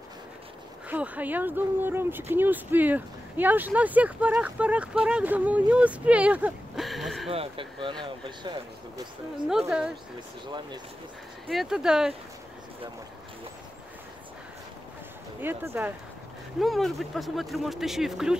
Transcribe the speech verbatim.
Фух, а я уж думала, Ромчик, не успею. Я уж на всех парах, парах, парах думала, не успею. Москва, как бы, она большая, но с другой стороны. Ну да. Потому что если желание есть, это да. Всегда можно приехать. Это да. Ну, может быть, посмотрим, может, еще и включим.